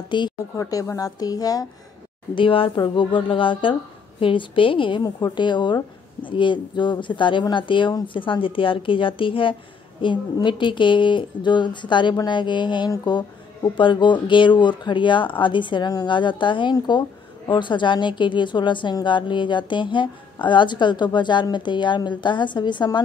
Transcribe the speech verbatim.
मुखौटे बनाती है दीवार पर गोबर लगाकर, फिर इस पे ये मुखौटे और ये जो सितारे बनाती है उनसे सांझे तैयार की जाती है। इन मिट्टी के जो सितारे बनाए गए हैं इनको ऊपर गेरू और खड़िया आदि से रंगा जाता है इनको, और सजाने के लिए सोलह श्रृंगार लिए जाते हैं। आजकल तो बाजार में तैयार मिलता है सभी सामान।